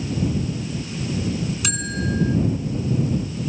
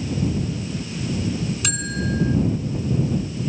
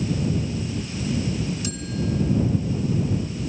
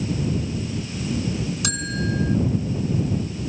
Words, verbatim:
(no speech)